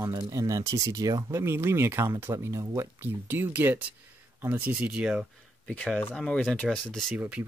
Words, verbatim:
on the in the T C G O. Let me leave me a comment to let me know what you do get on the T C G O, because I'm always interested to see what people